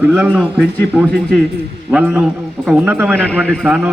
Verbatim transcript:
పిల్లలను పెంచి పోషించి వాళ్ళను ఒక ఉన్నతమైనటువంటి స్థానం